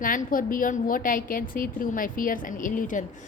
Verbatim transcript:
Plan for beyond what I can see through my fears and illusions.